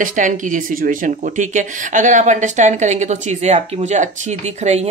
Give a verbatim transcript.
Understand कीजिए situation को, ठीक है। अगर आप अंडरस्टैंड करेंगे तो चीजें आपकी मुझे अच्छी दिख रही हैं।